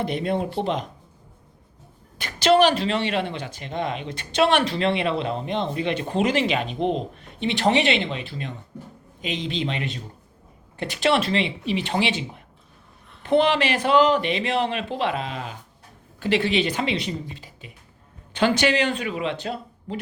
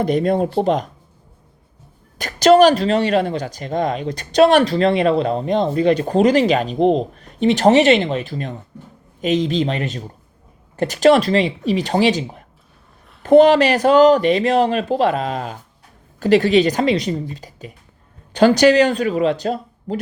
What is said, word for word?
네 명을 뽑아. 특정한 두 명이라는 것 자체가, 이거 특정한 두 명이라고 나오면 우리가 이제 고르는 게 아니고 이미 정해져 있는 거예요. 두 명은 A, B 막 이런 식으로. 그러니까 특정한 두 명이 이미 정해진 거야. 포함해서 네 명을 뽑아라. 근데 그게 이제 삼백육십육 비 됐대. 전체 회원수를 물어봤죠?